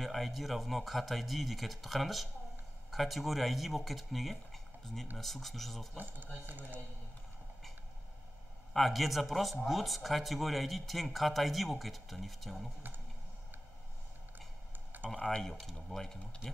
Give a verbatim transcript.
ай ди равно cat ай ди деп кетіпті. Қараңдаршы. Категория ай ди болып кетіп неге? Біз ссылкасын жазып отық па? А, get запрос goods категория ай ди тең cat ай ди болып кетіпті. Нефтен. Аны ай жоқ, былай екен.